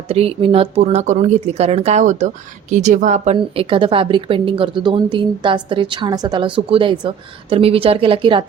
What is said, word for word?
रात्री मी नथ पूर्ण करून घेतली. कारण काय होतं की जेव्हा आपण एखादं फॅब्रिक पेंटिंग करतो दोन तीन तास तरी छान असं त्याला सुकू द्यायचं. तर मी विचार केला की रात्री